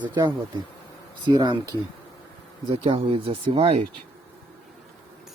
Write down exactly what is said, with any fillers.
Затягувати. Всі рамки затягують, засівають.